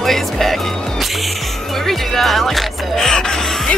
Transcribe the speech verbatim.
Always packing. Can we redo that? I don't like I said.